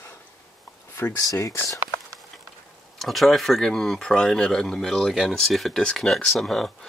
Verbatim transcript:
Frig's sakes. I'll try friggin' prying it in the middle again and see if it disconnects somehow.